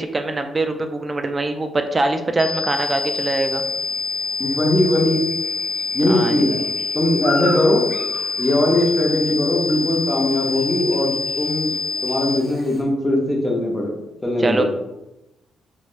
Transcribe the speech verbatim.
चक्कर में नब्बे रुपए फूकने पड़े, वही वो चालीस पचास में खाना खा के चला जाएगा। वही वही हाँ यही तुम ऐसा करो, ये वाली स्ट्रेटेजी करो, बिल्कुल कामयाब होगी और तुम तुम्हारा बिजनेस एकदम फिर से चलने पड़े चलने चलो लगेगा।